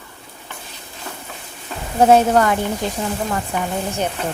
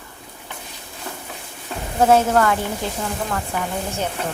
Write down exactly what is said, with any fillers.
അപ്പോൾ അതായത് വാടിയതിന് ശേഷം നമുക്ക് മസാലകൾ ചേർത്ത് കൊടുക്കാം.